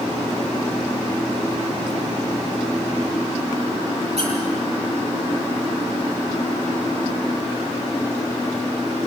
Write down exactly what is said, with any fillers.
(no speech)